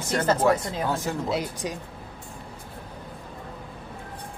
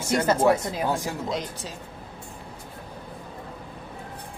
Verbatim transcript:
Geez, that's why it's only one hundred eighty.